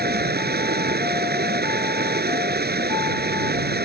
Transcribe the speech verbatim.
(no speech)